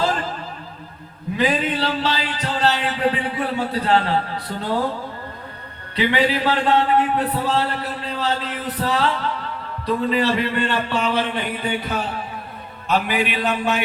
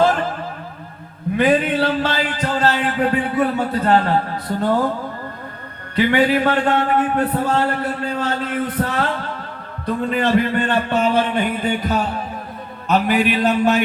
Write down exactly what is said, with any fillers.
और मेरी लंबाई चौड़ाई पे बिल्कुल मत जाना। सुनो कि मेरी मर्दानगी पे सवाल करने वाली उषा, तुमने अभी मेरा पावर नहीं देखा। अब मेरी लंबाई